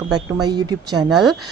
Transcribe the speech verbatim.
back to my YouTube channel.